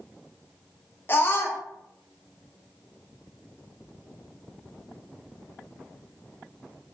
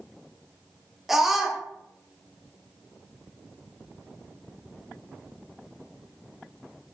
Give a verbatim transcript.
Ah!